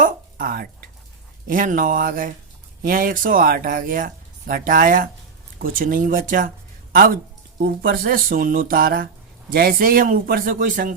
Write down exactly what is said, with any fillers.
आठ, यहाँ नौ आ गए, यहाँ एक सौ आठ आ गया, घटाया कुछ नहीं बचा। अब ऊपर से शून्य उतारा, जैसे ही हम ऊपर से कोई संख्या